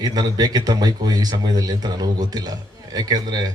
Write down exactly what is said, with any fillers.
ಇದು ನನಗೆ ಬೇಕಿತ್ತ ಮೈಕು ಈ ಸಮಯದಲ್ಲಿ ಅಂತ ನನಗೂ ಗೊತ್ತಿಲ್ಲ. ಯಾಕೆಂದರೆ